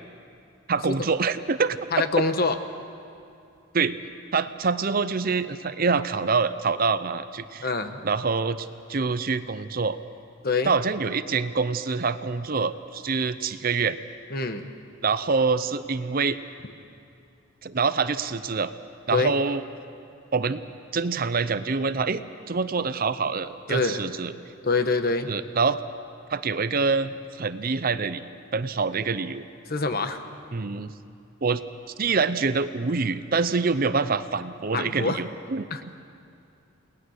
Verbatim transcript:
他工作，他的工作，对他，他之后就是他，因为他考到了，考到了嘛，就嗯，然后就去工作。他好对，像有一间公司，他工作就是几个月，嗯，然后是因为，然后他就辞职了。然后对，我们正常来讲就问他，诶，怎么做的好好的要辞是，职？对对对，是，然后他给我一个很厉害的理，很好的一个理由。是什么？嗯，我依然觉得无语，但是又没有办法反驳的一反驳。个理由。